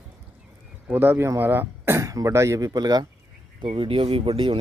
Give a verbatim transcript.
पौधा भी हमारा बड़ा ये पीपल का, तो वीडियो भी बड़ी होनी